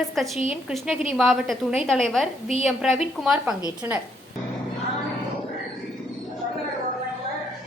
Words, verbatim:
கட்சியின் கிருஷ்ணகிரி மாவட்ட துணைத் தலைவர் வி எம் பிரவீன்குமார் பங்கேற்றனர்.